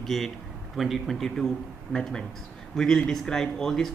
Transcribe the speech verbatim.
GATE twenty twenty-two mathematics. We will describe all these